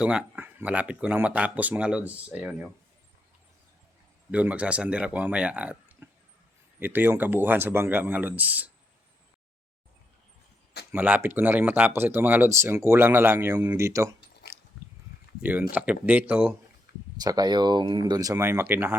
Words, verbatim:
Ito nga, malapit ko nang matapos mga lods. Ayun yun. Doon magsasander ako mamaya at ito yung kabuuhan sa bangga mga lods. Malapit ko na rin matapos ito mga lods. Yung kulang na lang yung dito. Yung takip dito. Saka yung doon sa may makinahan.